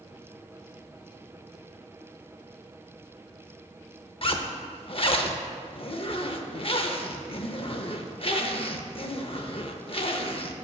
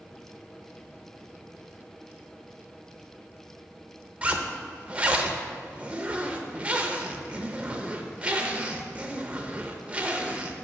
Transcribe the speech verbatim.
(no speech)